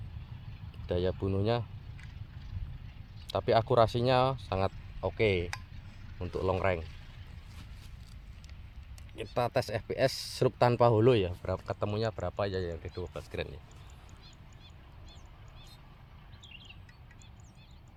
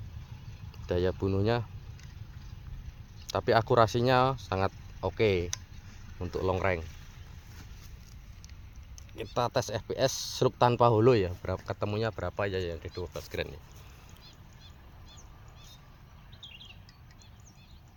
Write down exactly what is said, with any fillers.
daya bunuhnya, tapi akurasinya sangat oke untuk long range. Kita tes F P S seruk tanpa holo ya, berapa ketemunya berapa ya yang di dua belas grand ya.